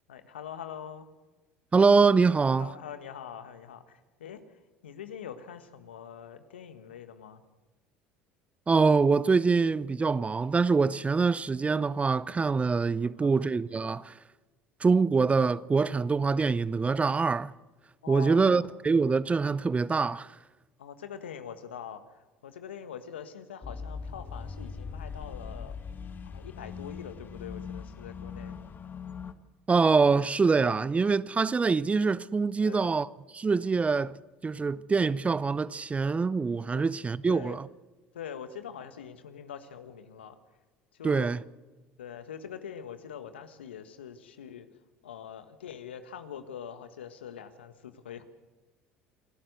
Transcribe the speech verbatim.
哎，hello hello，Hello，你好。哈，hello 你好，hello 你好。诶，你最近有看什么电影类的吗？哦，我最近比较忙，但是我前段时间的话看了一部嗯，这个中国的国产动画电影《哪吒二》，我觉得哦给我的震撼特别大。哦，这个电影我知道，我这个电影我记得现在好像票房是已经卖到了啊一百多亿了，对不对？我记得是在国内。哦，是的呀，因为它现在已经是冲击对到世界就是电影票房的前五还是前六对了。对，我记得好像是已经冲进到前五名了。就对，对，所以这个电影我记得我当时也是去呃电影院看过个，我记得是两三次左右。